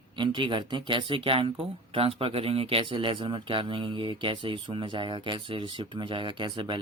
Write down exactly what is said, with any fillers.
entry करते हैं, कैसे क्या इनको ट्रांसफर करेंगे, कैसे लेजर में क्या लेंगे, कैसे इशू में जाएगा, कैसे रिसिप्ट में जाएगा, कैसे बैलेंस